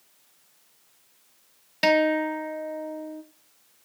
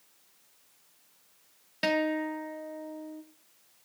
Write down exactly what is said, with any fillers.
(no speech)